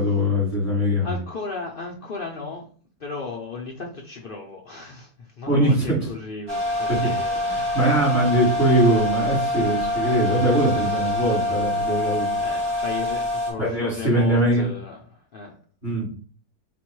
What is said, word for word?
dopo la Z americana. Ancora, ancora no, però ogni tanto ci provo. Ma ogni tanto così. Ma ah, mandi il curriculum, eh sì, ci credo. Vabbè, quello sembra una volta. Fai il stipendio americano. Mm.